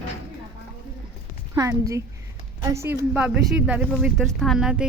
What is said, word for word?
ਹਾਂਜੀ ਅਸੀਂ ਬਾਬੇ ਸ਼ਹੀਦਾਂ ਦੇ ਪਵਿੱਤਰ ਸਥਾਨਾਂ 'ਤੇ